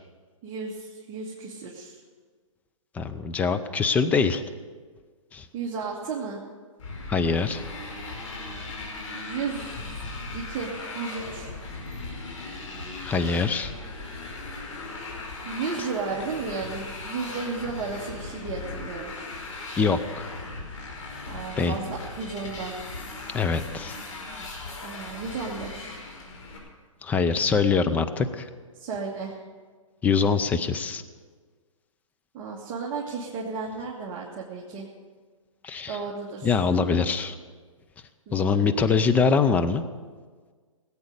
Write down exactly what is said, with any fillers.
Yüz, yüz küsür. Tamam, cevap küsür değil. Yüz altı mı? Hayır. Yüz iki, yüz üç. Hayır. Yüz civarı değil mi yani? Yüzle yüz arası bir şey diye hatırlıyorum. Yok. Aa, değil. yüz on dört. Evet. Aa, yüz on beş. Hayır, söylüyorum artık. Söyle. yüz on sekiz. Aa, sonradan keşfedilenler de var tabii ki. Doğrudur. Ya olabilir. O zaman mitolojiyle aran var mı?